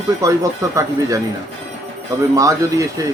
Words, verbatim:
কয় বছর কাটিবে জানি না, তবে মা যদি এসে